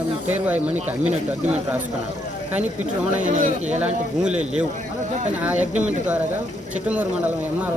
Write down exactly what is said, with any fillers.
పేరువాయి మనకి అమ్మినట్టు అగ్రిమెంట్ రాసుకున్నాం. కానీ పిట్టు రమణయ్య ఎలాంటి భూములే లేవు. కానీ ఆ అగ్రిమెంట్ ద్వారా చిట్టమూరు మండలం ఎంఆర్